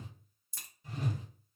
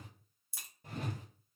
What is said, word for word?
(no speech)